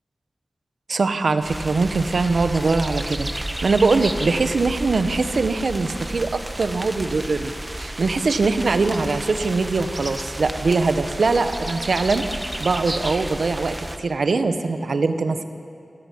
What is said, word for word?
صح على فكرة، ممكن فعلًا نقعد ندوّر على كده. ما أنا باقول لِك بحيث إن إحنا نحس إن إحنا بنستفيد أكتر ما هو بيضرنا، ما نحسش إن إحنا قاعدين على السوشيال ميديا وخلاص، لأ بلا هدف، لا، لأ، أنا فعلًا باقعد آه وباضيّع وقت كتير عليها، بس أنا اتعلمت مثلًا